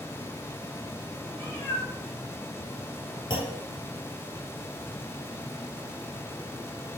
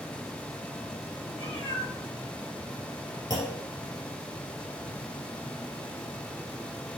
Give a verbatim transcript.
(no speech)